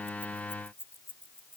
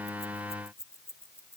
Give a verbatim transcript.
(no speech)